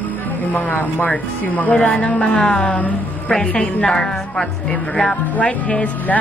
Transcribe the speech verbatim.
Yung mga marks, yung mga... Wala nang mga present na dark spots and red. Black, whiteheads, black.